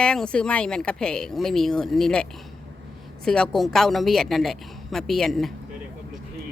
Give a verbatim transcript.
แพงซื้อไม่มันก็แพงไม่มีเงินนี่แหละซื้อเอากงเก้าน้ำเวียดนั่นแหละมาเปลี่ยนนะ